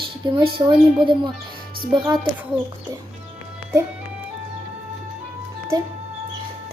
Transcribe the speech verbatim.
Ми сьогодні будемо збирати фрукти. Ти? Ти?